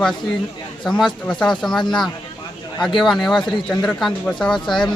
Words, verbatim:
વાસી સમસ્ત વસાવા સમાજના આગેવાન એવા શ્રી ચંદ્રકાંત વસાવા સાહેબ